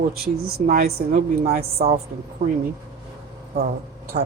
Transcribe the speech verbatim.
cheese is nice, and it'll be nice, soft, and creamy uh, type